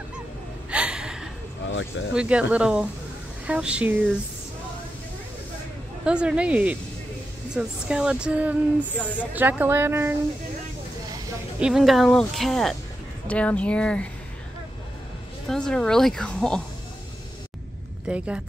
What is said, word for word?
I like that. We've got little house shoes. Those are neat. So skeletons, jack-o'-lantern. Even got a little cat down here. Those are really cool. They got